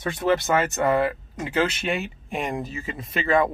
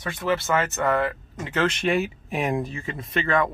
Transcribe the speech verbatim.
search the websites, uh, negotiate, and you can figure out